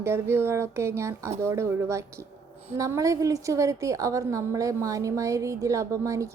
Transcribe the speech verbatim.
ഇൻ്റർവ്യൂകളൊക്കെ ഞാൻ അതോടെ ഒഴിവാക്കി. നമ്മളെ വിളിച്ചു വരുത്തി അവർ നമ്മളെ മാന്യമായ രീതിയിൽ അപമാനിക്കും